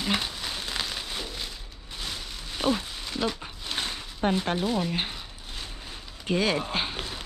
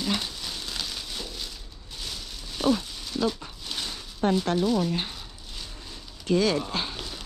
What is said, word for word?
Oh, look. Pantalon. Good.